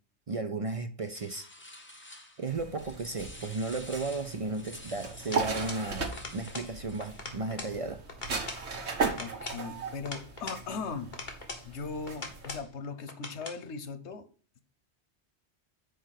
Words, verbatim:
y algunas especies. Es lo poco que sé, pues no lo he probado, así que no te sé dar una, una explicación más, más detallada. Pero yo, o sea, por lo que he escuchado del risotto,